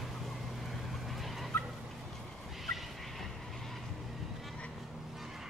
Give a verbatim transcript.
(no speech)